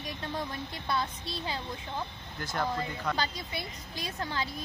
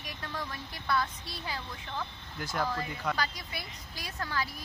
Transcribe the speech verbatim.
Gate number one के पास ही है वो शॉप, जैसे आपको दिखा। बाकी फ्रेंड्स प्लीज़ हमारी